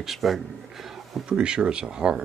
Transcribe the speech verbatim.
Expect, I'm pretty sure it's a heart.